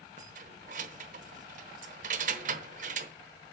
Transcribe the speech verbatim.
(no speech)